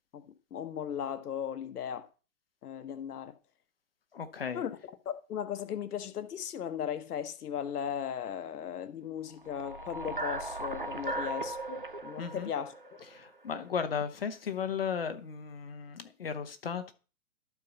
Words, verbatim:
Ho ho mollato l'idea, ehm, di andare. Poi Okay. una cosa una cosa che mi piace tantissimo è andare ai festival di musica quando posso, quando riesco. A te Mh-mh. piace? Ma guarda, festival, mhmm, ero stato